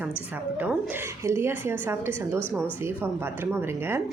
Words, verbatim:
சமைச்சு சாப்பிட்டோம். ஹெல்த்தியாக சே சாப்பிட்டு சந்தோஷமாகவும் சேஃபாகவும் பத்திரமா வருங்க.